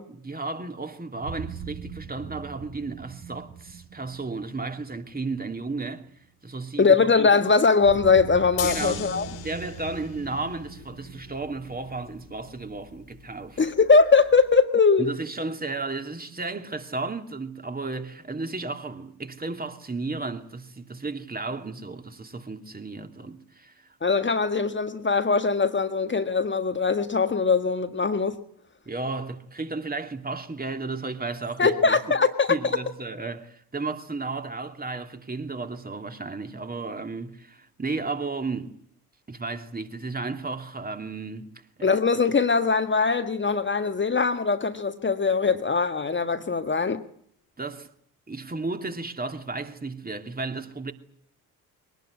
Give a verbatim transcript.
Die haben offenbar, wenn ich das richtig verstanden habe, haben die eine Ersatzperson. Das ist meistens ein Kind, ein Junge. Das so Und der wird dann da ins Wasser geworfen, sag ich jetzt einfach mal. Genau. Der wird dann im Namen des, des verstorbenen Vorfahrens ins Wasser geworfen und getauft. Und das ist schon sehr, das ist sehr interessant, und, aber also es ist auch extrem faszinierend, dass sie das wirklich glauben, so, dass das so funktioniert. Und also kann man sich im schlimmsten Fall vorstellen, dass dann so ein Kind erstmal so dreißig Tauchen oder so mitmachen muss. Ja, der kriegt dann vielleicht ein Taschengeld oder so, ich weiß auch nicht. das, äh, der macht so eine Art Outlier für Kinder oder so wahrscheinlich. Aber ähm, nee, aber ich weiß es nicht. Das ist einfach. Ähm, Und das müssen Kinder sein, weil die noch eine reine Seele haben, oder könnte das per se auch jetzt ein Erwachsener sein? Das, ich vermute, es ist das, ich weiß es nicht wirklich, weil das Problem